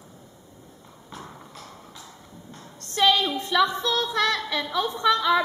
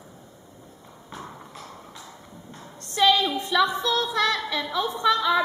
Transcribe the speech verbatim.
C. Hoe slagvolgen en overgang arbeid.